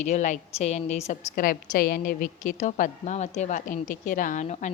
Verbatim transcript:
Video like చేయండి, subscribe చేయండి. విక్కీతో పద్మావతి వాళ్ళ ఇంటికి రాను అని